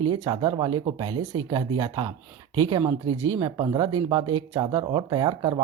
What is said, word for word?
लिए चादर वाले को पहले से ही कह दिया था। ठीक है मंत्री जी, मैं पंद्रह दिन बाद एक चादर और तैयार करवा